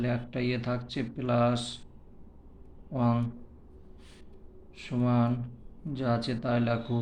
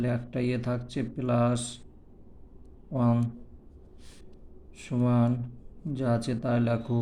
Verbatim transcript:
একটা ইয়ে থাকছে প্লাস ওয়ান সমান যা আছে তাই লেখো।